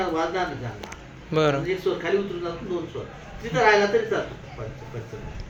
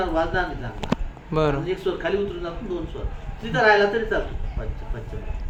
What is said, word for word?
वाजणार नाही चांगला. बरं, एक स्वर खाली उतरून जातो, दोन स्वर तिथं राहिला तरी चालतो पंच पंचम.